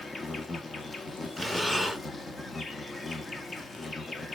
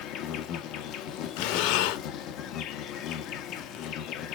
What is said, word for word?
(no speech)